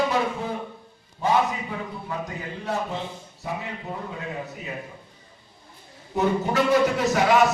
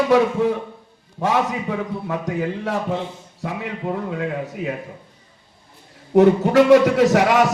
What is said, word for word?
பருப்பு, பாசி பருப்பு, மற்ற எல்லா சமையல் பொருளும் விலைவாசி ஏற்றம். ஒரு குடும்பத்துக்கு சராசரி